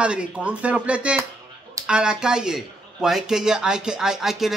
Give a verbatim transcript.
Madrid con un ceroplete a la calle. Pues hay que, hay que, hay, hay que